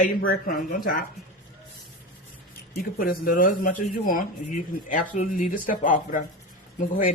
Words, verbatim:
your breadcrumbs on top. You can put as little as much as you want. You can absolutely leave the stuff off, but I'm going to go ahead